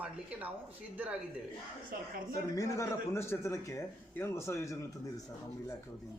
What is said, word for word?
ಮಾಡಲಿಕ್ಕೆ ನಾವು ಸಿದ್ಧರಾಗಿದ್ದೇವೆ ಸರ್. ಮೀನುಗಾರರ ಪುನಶ್ಚೇತನಕ್ಕೆ ಏನು ಹೊಸ ಯೋಜನೆ ತಂದಿರಿ ಸರ್ ನಮ್ಮ ಇಲಾಖೆ ವತಿಯಿಂದ?